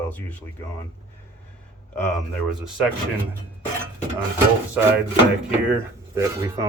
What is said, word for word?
oil's usually gone. Um, there was a section on both sides back here that we found